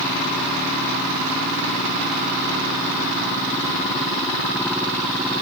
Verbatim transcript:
(no speech)